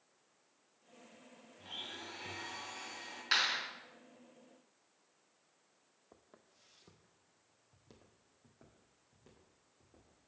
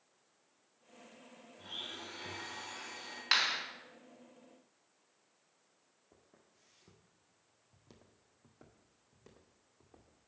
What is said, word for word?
(no speech)